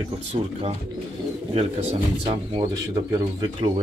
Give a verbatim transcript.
Jako córka, wielka samica, młode się dopiero wykluły.